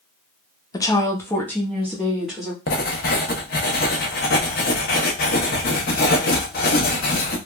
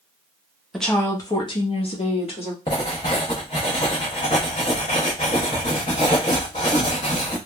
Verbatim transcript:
A child fourteen years of age was a